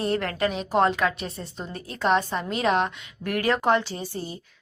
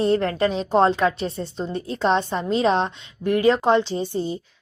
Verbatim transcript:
వెంటనే call cut చేసేస్తుంది. ఇక సమీర వీడియో కాల్ చేసి